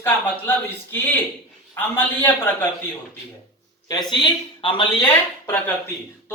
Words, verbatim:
इसका मतलब इसकी अम्लीय प्रकृति होती है। कैसी? अम्लीय प्रकृति।